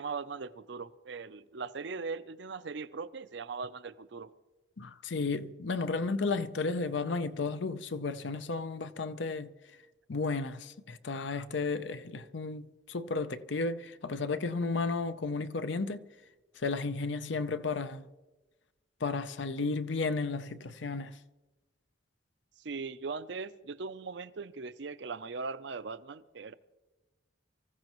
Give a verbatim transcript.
llama Batman del futuro. El, la serie de él, él tiene una serie propia y se llama Batman del futuro. Sí, bueno, realmente las historias de Batman y todas lu- sus versiones son bastante buenas. Está este, él es un super detective, a pesar de que es un humano común y corriente, se las ingenia siempre para, para salir bien en las situaciones. Sí, yo antes, yo tuve un momento en que decía que la mayor arma de Batman era